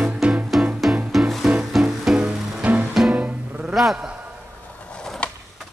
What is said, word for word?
Rata.